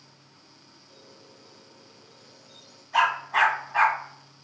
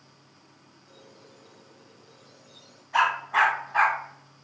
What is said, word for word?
(no speech)